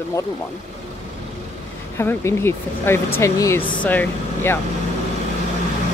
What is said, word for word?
The modern one. Haven't been here for over ten years, so yeah.